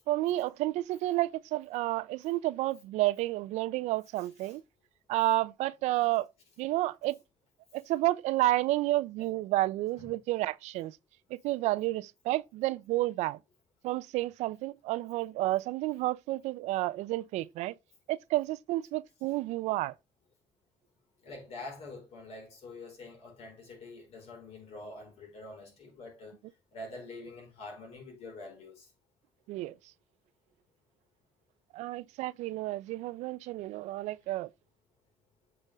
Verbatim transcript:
For me, authenticity, like it's a, uh, isn't about blurting blurting out something, uh, but uh, you know, it it's about aligning your view values with your actions. If you value respect, then hold back from saying something unheard, uh, something hurtful to uh, isn't fake, right? It's consistent with who you are. Like that's the good point. Like, so you're saying authenticity does not mean raw unfiltered honesty, but uh, Mhm. rather living in harmony with your values. Yes. Uh, exactly. No, as you have mentioned, you know, uh, like uh,